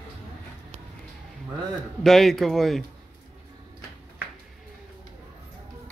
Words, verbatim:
Mano. Daí que eu vou aí.